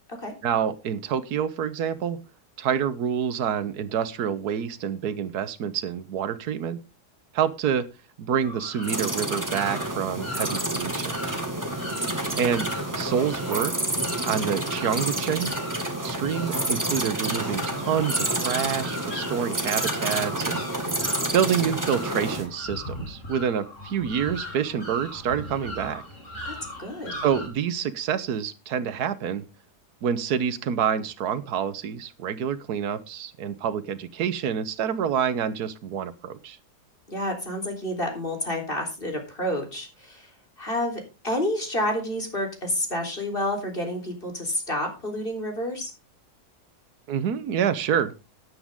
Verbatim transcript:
Okay. Now, in Tokyo, for example, tighter rules on industrial waste and big investments in water treatment helped to bring the Sumida River back from heavy pollution. And Seoul's work on the Cheonggyecheng stream included removing tons of trash, restoring habitats, and building new filtration systems. Within a few years, fish and birds started coming back. That's good. So these successes tend to happen when cities combine strong policies, regular cleanups, and public education instead of relying on just one approach. Yeah, it sounds like you need that multifaceted approach. Have any strategies worked especially well for getting people to stop polluting rivers? Hmm, yeah, sure.